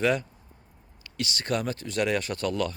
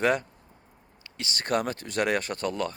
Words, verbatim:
ve istikamet üzere yaşat Allah.